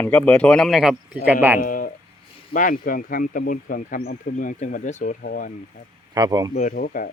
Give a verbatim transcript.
อันก็เบอร์โทรน้ำนะครับพิกัดบ้านบ้านเขื่องคำตำบลเขื่องคำอำเภอเมืองจังหวัดยโสธรครับครับผมเบอร์โทรกับ